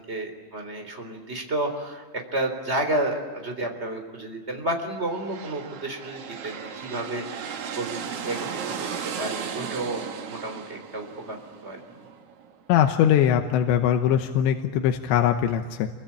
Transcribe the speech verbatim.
কে মানে সুনির্দিষ্ট একটা জায়গা যদি আপনি আমাকে খুঁজে দিতেন বা কিংবা অন্য কোনো উপদেশও যদি দিতেন যে কিভাবে প্রযুক্তিকে একত্রিত করতে পারি, ওইটাও মোটামুটি একটা উপকার হতো আরকি। না আসলেই আপনার ব্যাপারগুলো শুনে কিন্তু বেশ খারাপই লাগছে।